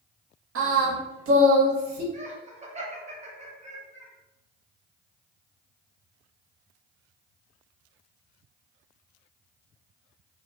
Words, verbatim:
Apple.